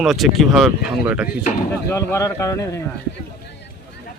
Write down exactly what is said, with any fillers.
মনে হচ্ছে কিভাবে ভাঙলো, এটা কি জন্য? জল বাড়ার কারণে